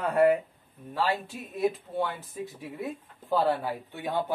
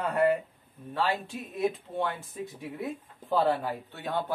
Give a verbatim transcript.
है अट्ठानवे पॉइंट छह डिग्री फ़ारेनहाइट। तो यहाँ पर